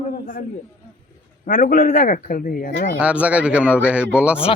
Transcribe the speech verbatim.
আর জায়গায় কেমন বল আছে